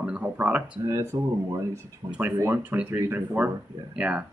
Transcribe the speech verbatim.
in the whole product? Uh, it's a little more. I think it's like twenty-four, twenty-three, twenty-four. Yeah. Yeah.